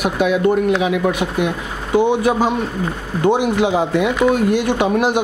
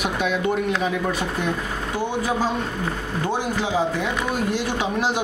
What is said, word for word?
सकता है या दो रिंग लगाने पड़ सकते हैं। तो जब हम दो रिंग्स लगाते हैं तो ये जो टर्मिनल्स